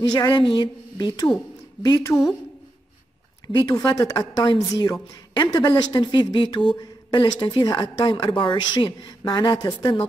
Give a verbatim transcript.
نيجي على مين؟ بي تو. بي تو بي تو فاتت التايم زيرو. امتى بلش تنفيذ بي تو؟ بلش تنفيذها التايم أربعة وعشرين، معناتها استنى